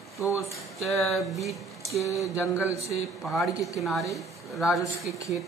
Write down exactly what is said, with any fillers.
तो बीच के जंगल से पहाड़ी के किनारे राजस्व के खेत